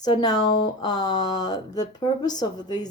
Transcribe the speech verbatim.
So now uh, the purpose of these